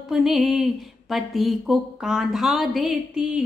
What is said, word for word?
अपने पति को कांधा देती